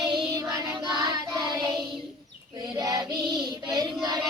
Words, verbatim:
வணங்காத்தரை பிறவி பெருங்கடல்